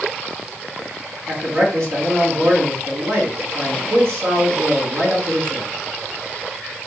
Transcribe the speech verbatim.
After breakfast, I went on board and was delighted to find a good solid road right up to the ship.